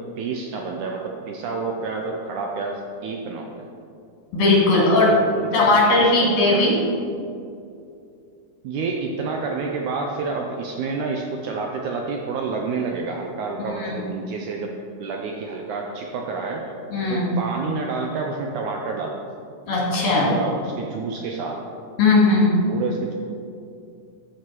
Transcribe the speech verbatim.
बीस ना बन जाए, मतलब पिसा हुआ प्याज और खड़ा प्याज एक ना हो जाए। बिल्कुल, और टमाटर की ग्रेवी। ये इतना करने के बाद फिर अब इसमें ना इसको चलाते चलाते ये थोड़ा लगने लगेगा, हल्का हल्का उसको हम्म। नीचे से जब लगे कि हल्का चिपक रहा है, तो हम्म। पानी ना डाल के आप उसमें टमाटर डालो, अच्छा। पूरा उसके जूस के साथ, हम्म। हम्म। पूरा इसके